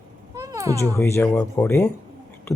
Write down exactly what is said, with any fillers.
পুজো হয়ে যাওয়ার পরে একটু